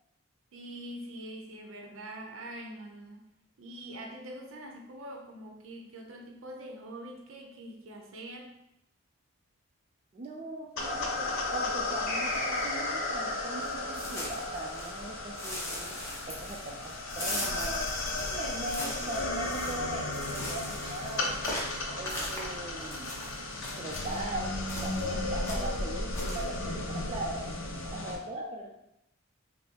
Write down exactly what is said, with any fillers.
Sí, sí, sí, es verdad. Ay, no, no. ¿Y a ti te gustan así como, como que, que otro tipo de hobbies que, que, que hacer? No, fíjate que escuchar música sí me gusta, depende, sí, hasta me gusta así, cosas de pronto extremas. Sí, me, me gusta, realmente si pudiera escuchar, este, trotar, también, ver películas, ver películas, claro, ajá, todas, pero